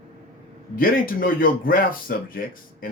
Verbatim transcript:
Getting to know your graph subjects and